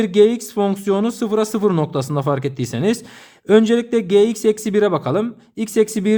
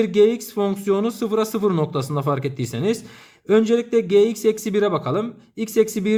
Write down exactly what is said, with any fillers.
gx fonksiyonu sıfıra sıfır noktasında fark ettiyseniz. Öncelikle gx eksi bir'e bakalım. X eksi bir